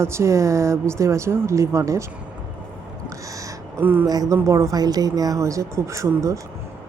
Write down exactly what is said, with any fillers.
হচ্ছে বুঝতেই পারছো লিভনের একদম বড় ফাইলটাই নেওয়া হয়েছে, খুব সুন্দর।